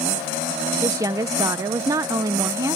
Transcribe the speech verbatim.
His youngest daughter was not only more handsome,